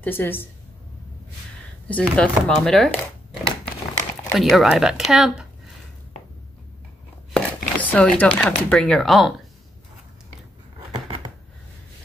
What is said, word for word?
This is this is the thermometer when you arrive at camp, so you don't have to bring your own.